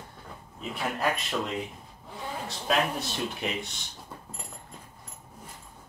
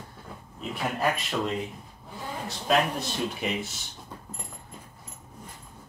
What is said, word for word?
you can actually expand the suitcase